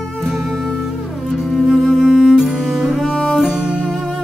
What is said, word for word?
(no speech)